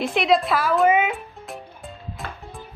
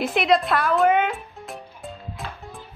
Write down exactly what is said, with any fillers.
You see the tower?